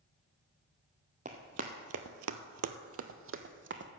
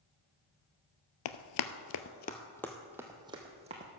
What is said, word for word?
(no speech)